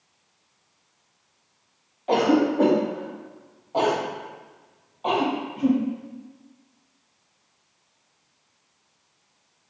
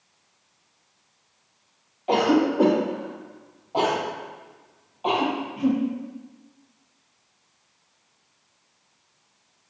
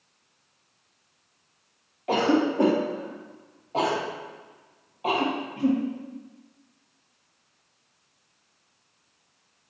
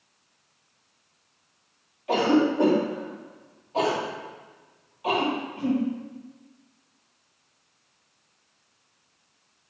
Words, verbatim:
(no speech)